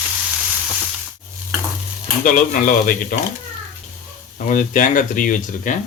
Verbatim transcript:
இந்த அளவுக்கு நல்லா வதக்கிட்டோம். நான் கொஞ்சம் தேங்காய் திருவி வச்சுருக்கேன்.